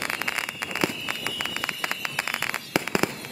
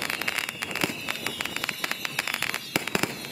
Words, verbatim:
(no speech)